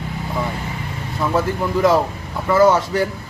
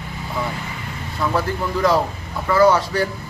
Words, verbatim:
সাংবাদিক বন্ধুরাও আপনারাও আসবেন।